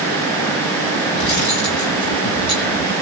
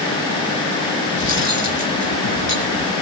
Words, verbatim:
(no speech)